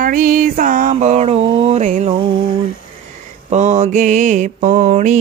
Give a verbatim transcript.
મારી સાંભળો રે લોલ પગે પડી